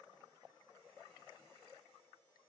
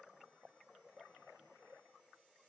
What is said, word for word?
(no speech)